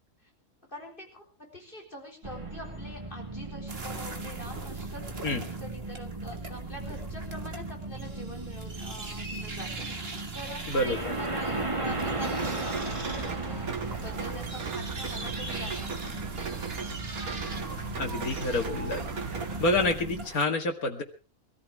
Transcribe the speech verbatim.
कारण ते खूप अतिशय चविष्ट अगदी आपली आजी जशी बनवते ना तसंच हं. चवीचं असतं. असं आपल्या घरच्या प्रमाणेच आपल्याला जेवण मिळव अ, दिलं जातं. तर अनेक बरोबर. जणांना या फळाचा वापर अ, बदलण्याचा वाटतं मला तरी वाटतं. अगदी खरं बोललात. बघा ना, किती छान अशा पद्धत